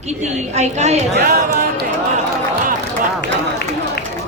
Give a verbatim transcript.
किती ऐका